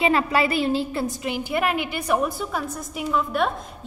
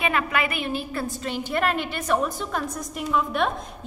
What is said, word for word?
can apply the unique constraint here, and it is also consisting of the